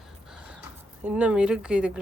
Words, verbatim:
இன்னும் இருக்குது இதுக்கு.